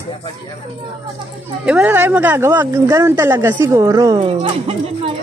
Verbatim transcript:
Eh, wala tayong magagawa. Ganun talaga siguro.